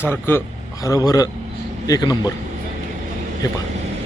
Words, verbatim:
सारखं हरभरं एक नंबर. हे पहा